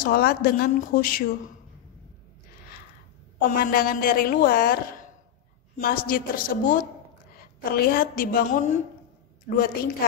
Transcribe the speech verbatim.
sholat dengan khusyuk. Pemandangan dari luar, masjid tersebut terlihat dibangun dua tingkat.